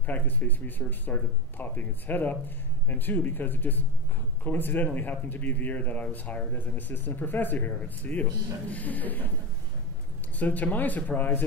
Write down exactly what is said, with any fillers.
practice-based research started popping its head up, and two, because it just coincidentally happened to be the year that I was hired as an assistant professor here at C U. So to my surprise,